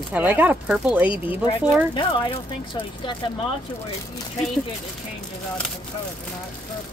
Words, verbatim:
Have yeah. I got a purple A B before? Regular, no, I don't think so. He's got the module where you change it, it changes on some colors, but not purple.